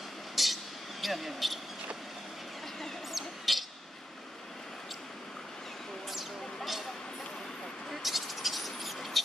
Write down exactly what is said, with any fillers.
Yan, yan.